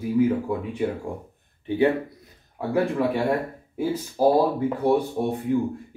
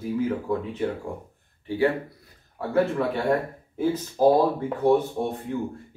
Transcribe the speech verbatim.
धीमी रखो, नीचे रखो, ठीक है। अगला जुमला क्या है, it's all because of you.